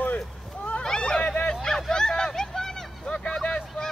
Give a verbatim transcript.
Toca a destra, toca! Toca a destra!